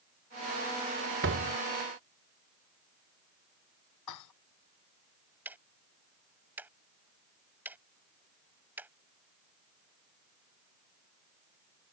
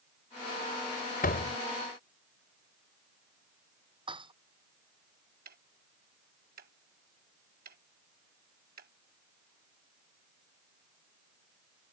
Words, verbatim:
(no speech)